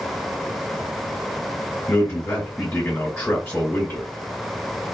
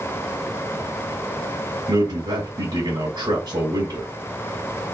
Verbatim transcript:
No do that be digging out traps all winter.